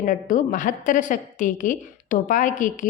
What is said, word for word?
నట్టు మహత్తర శక్తికి తుపాకీకి